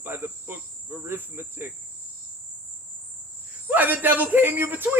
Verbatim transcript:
by the book of arithmetic. Why the devil came you between